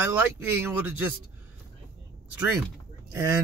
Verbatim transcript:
I like being able to just stream and